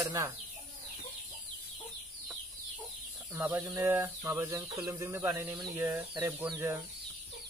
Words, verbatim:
आरोना माबाजोंनो माबाजों खोलोमजोंनो बानायनायमोन इयो रेबगनजों